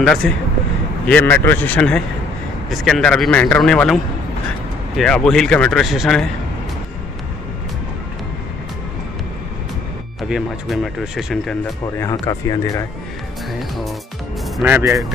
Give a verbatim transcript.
अंदर से ये मेट्रो स्टेशन है जिसके अंदर अभी मैं एंटर होने वाला हूँ। ये अबू हिल का मेट्रो स्टेशन है। अभी हम आ चुके हैं मेट्रो स्टेशन के अंदर और यहाँ काफ़ी अंधेरा है, है और मैं अभी